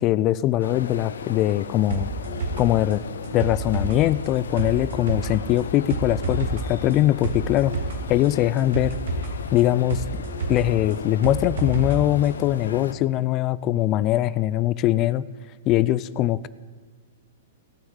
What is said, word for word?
que él de sus valores de, la, de como, como de, de razonamiento, de ponerle como sentido crítico a las cosas, se está perdiendo, porque claro, ellos se dejan ver, digamos, les, les muestran como un nuevo método de negocio, una nueva como manera de generar mucho dinero, y ellos como